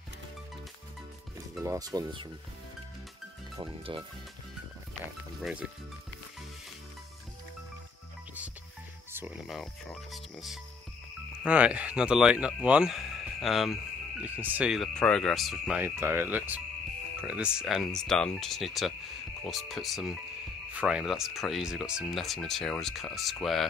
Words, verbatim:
These are the last ones from pond uh, at Ambrosies. Just sorting them out for our customers. Right, another late one. Um, you can see the progress we've made though. It looks pretty, this end's done. Just need to, of course, put some frame. But that's pretty easy. We've got some netting material. Just cut a square